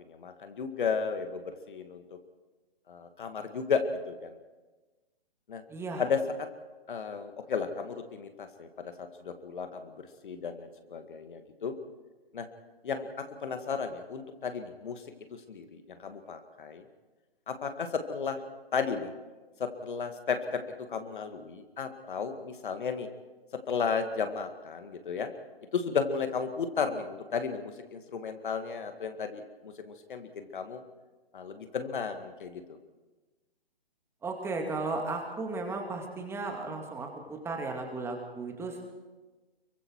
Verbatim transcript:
Ya makan juga, ya bebersihin untuk, eee, kamar juga gitu kan. Nah, pada Iya. saat, eee, okelah kamu rutinitas ya, pada saat sudah pulang kamu bersih dan lain sebagainya gitu. Nah, yang aku penasaran ya, untuk tadi nih, musik itu sendiri yang kamu pakai, apakah setelah tadi nih, setelah step-step itu kamu lalui atau misalnya nih, setelah jam makan gitu ya, itu sudah mulai kamu putar nih untuk tadi nih, musik instrumentalnya atau yang tadi, musik-musik yang bikin kamu, eee, lebih tenang, kayak gitu? Oke, kalau aku memang pastinya langsung aku putar ya lagu-lagu itu s